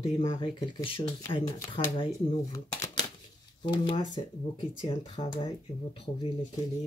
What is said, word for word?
démarrer quelque chose, un travail nouveau. Pour moi, c'est vous qui tiens un travail et vous trouvez l'équilibre.